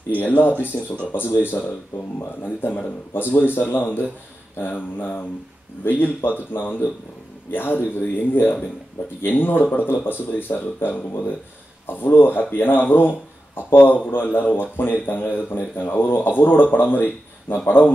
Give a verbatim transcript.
எல்லா ஆர்டிஸ்டையும் சொல்கிறேன், பசுபதி சார் இருக்கும், நந்திதா மேடம். பசுபதி சார்லாம் வந்து நான் வெயில் பார்த்துட்டு நான் வந்து யார் இவர் எங்கே அப்படின்னு, பட் என்னோட படத்தில் பசுபதி சார் இருக்காருங்கும் போது அவ்வளோ ஹாப்பி. ஏன்னா அவரும் அப்பா கூட எல்லாரும் ஒர்க் பண்ணியிருக்காங்க, இது பண்ணியிருக்காங்க. அவரும் அவரோட படம் மாதிரி நான் படம்